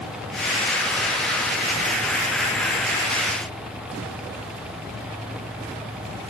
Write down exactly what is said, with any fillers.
(no speech)